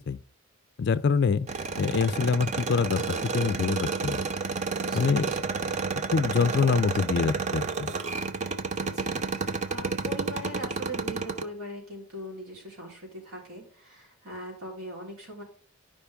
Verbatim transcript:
চাই। যার কারণে এ এ আসলে আমার কি করা দরকার সেটি আমি ভেবে পাচ্ছি না। মানে খুব যন্ত্রণার মধ্যে দিয়ে যাচ্ছে আরকি। আচ্ছা। আ পরিবারের আসলে বিভিন্ন পরিবারের কিন্তু নিজস্ব সংস্কৃতি থাকে। আ তবে অনেক সময়